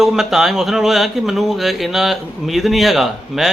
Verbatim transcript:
मैं तां इमोशनल होया कि मैनू इन्ना उम्मीद नहीं हैगा। मैं